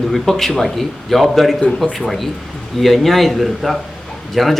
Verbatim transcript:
ವಿಪಕ್ಷವಾಗಿ ಜವಾಬ್ದಾರಿಯುತ ವಿಪಕ್ಷವಾಗಿ ಈ ಅನ್ಯಾಯದ ವಿರುದ್ಧ ಜನ